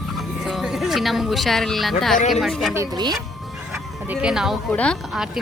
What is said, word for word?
so ಚಿನ್ನಮ್ಮಗೆ ಹುಷಾರಿಲ್ಲ ಅಂತ ಆರತಿ ಮಾಡ್ಕೊಂಡಿದ್ವಿ, ಅದಕ್ಕೆ ನಾವು ಕೂಡ ಆರತಿ